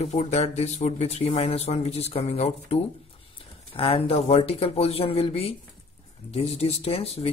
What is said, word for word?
you put that, this would be three minus one, which is coming out two, and the vertical position will be this distance, which